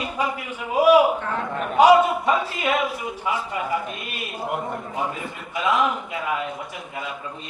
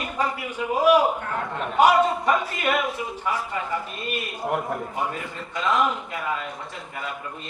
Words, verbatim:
फलती है उसे वो, और जो फलती है उसे वो छांटता है ताकि और मेरे कलाम कह रहा है, वचन कह रहा है, प्रभु ये